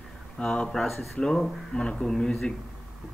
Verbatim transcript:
ఆ ప్రాసెస్లో మనకు మ్యూజిక్